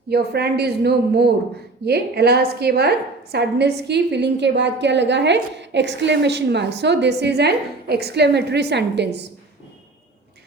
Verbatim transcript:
Your friend is no मोर। ये alas के बाद सैडनेस की फीलिंग के बाद क्या लगा है, exclamation mark. So this is an exclamatory sentence.